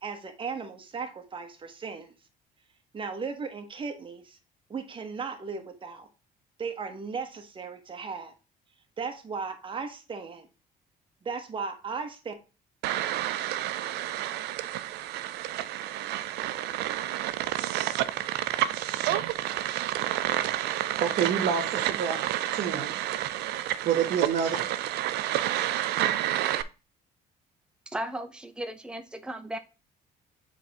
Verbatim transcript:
as an animal sacrifice for sins. Now, liver and kidneys, we cannot live without. They are necessary to have. That's why I stand. That's why I stand. Okay, we lost Sister Tina. Will there be another? I hope she get a chance to come back.